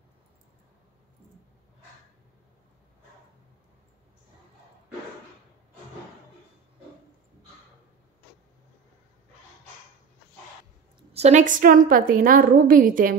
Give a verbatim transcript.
So next one pathina ruby with